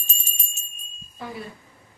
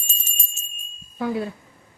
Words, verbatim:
ಹೆಂಗಿದ್ರಿ?